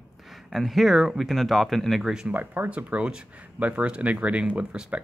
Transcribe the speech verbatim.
And here we can adopt an integration by parts approach by first integrating with respect